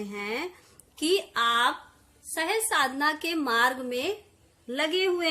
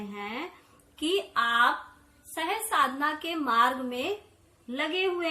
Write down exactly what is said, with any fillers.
हैं कि आप सहज साधना के मार्ग में लगे हुए